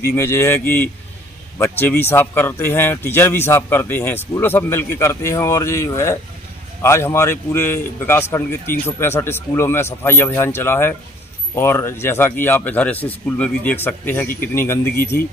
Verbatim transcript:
में जो है कि बच्चे भी साफ करते हैं, टीचर भी साफ करते हैं, स्कूल सब मिल के करते हैं। और जो है आज हमारे पूरे विकासखंड के तीन सौ पैंसठ स्कूलों में सफाई अभियान चला है। और जैसा कि आप इधर इस स्कूल में भी देख सकते हैं कि कितनी गंदगी थी।